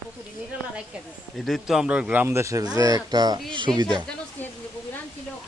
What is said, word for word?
এটাই তো আমরা গ্রাম দেশের যে একটা সুবিধা।